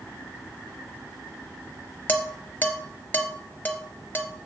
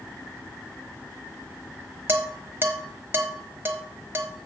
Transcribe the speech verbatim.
(no speech)